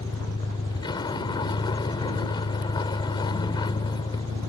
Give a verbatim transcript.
(no speech)